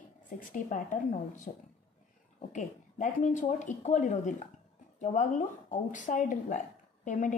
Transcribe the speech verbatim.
Sixty pattern notes. Okay, that means what, equal ಇರೋದಿಲ್ಲ. ಯಾವಾಗಲೂ outside payment